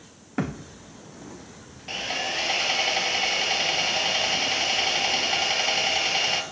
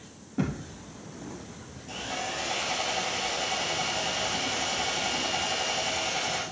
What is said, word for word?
(no speech)